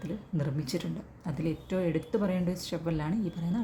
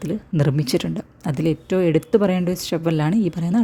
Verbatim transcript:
നിർമ്മിച്ചിട്ടുണ്ട്. അതിലേറ്റവും എടുത്തു പറയേണ്ട ഒരു സ്റ്റെപ്പല്ലാണ് ഈ പറയുന്ന